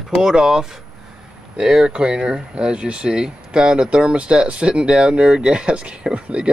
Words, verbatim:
pulled off the air cleaner, as you see. Found a thermostat sitting down there, a gasket.